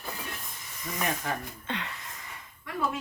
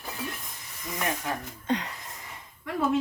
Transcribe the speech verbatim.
มันแม่คันมันบ่มี